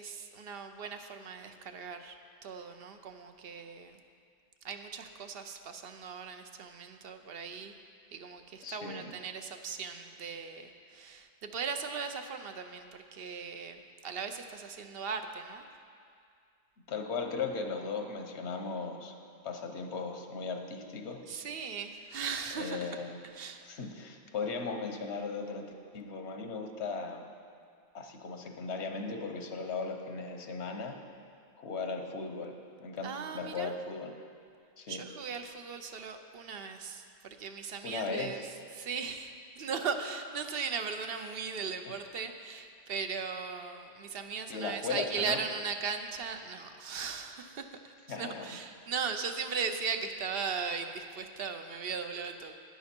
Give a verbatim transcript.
Es una buena forma de descargar todo, ¿no? Como que hay muchas cosas pasando ahora en este momento por ahí y como que está sí. bueno tener esa opción de, de poder hacerlo de esa forma también, porque a la vez estás haciendo arte, ¿no? Tal cual, creo que los dos mencionamos pasatiempos muy artísticos. Sí. Eh, podríamos mencionar de otro tipo. A mí me gusta, así como secundariamente, porque solo lo hago los fines de semana, jugar al fútbol. Me encanta ah, jugar al fútbol. Sí. Yo jugué al fútbol solo una vez, porque mis amigas les... Sí, no, no soy una persona muy del deporte, pero mis amigas una vez alquilaron ¿no? una cancha, no. no. No, yo siempre decía que estaba indispuesta o me había doblado todo.